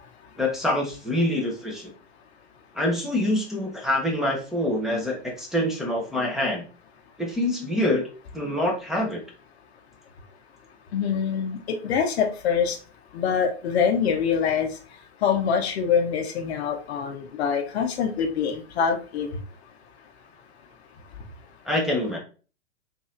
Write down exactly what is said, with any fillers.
That sounds really refreshing. I'm so used to having my phone as an extension of my hand. It feels weird to not have it. Mhm. It does at first, but then you realize how much you were missing out on by constantly being plugged in. I can imagine.